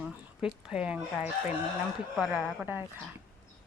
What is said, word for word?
พริกแพงกลายเป็นน้ำพริกปลาร้าก็ได้ค่ะ